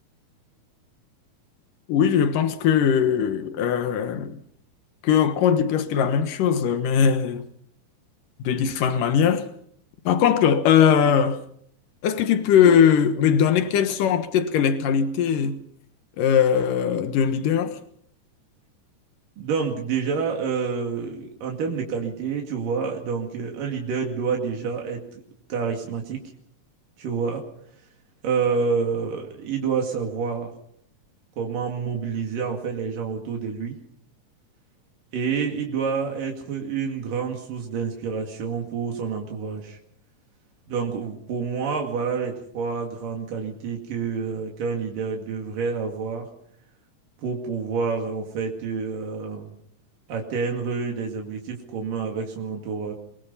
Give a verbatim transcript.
Oui, je pense que euh, que qu'on dit presque la même chose, mais de différentes manières. Par contre, euh, est-ce que tu peux me donner quelles sont peut-être les qualités euh, d'un leader? Donc, déjà, euh, en termes de qualité, tu vois, donc euh, un leader doit déjà être charismatique, tu vois. Euh, il doit savoir comment mobiliser en fait les gens autour de lui. Et il doit être une grande source d'inspiration pour son entourage. Donc, pour moi, voilà les trois grandes qualités que, euh, qu'un leader devrait avoir pour pouvoir en fait euh, atteindre des objectifs communs avec son entourage.